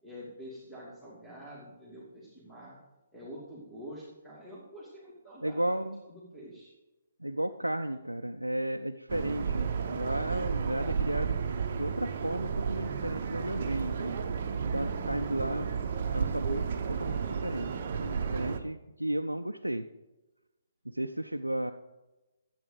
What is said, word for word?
é, peixe de água salgada, entendeu? Peixe de mar, é outro gosto, cara. Eu não gostei muito não, é igual, do tipo do peixe. É igual carne, cara. É, é diferente. Que eu não gostei. Não sei se você chegou a,